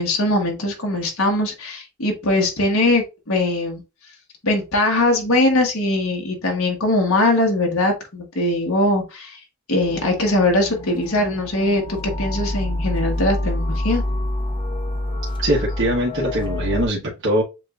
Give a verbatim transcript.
estos momentos como estamos y pues tiene eh, ventajas buenas y, y también como malas, ¿verdad? Como te digo, eh, hay que saberlas utilizar. No sé, ¿tú qué piensas en general de la tecnología? Sí, efectivamente la tecnología nos impactó